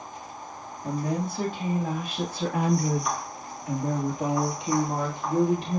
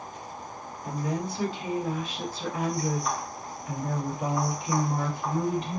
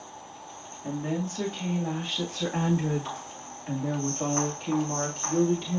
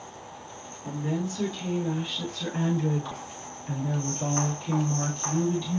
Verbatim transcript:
And then Sir Kay lashed at Sir Andred, and therewithal King Mark yielded him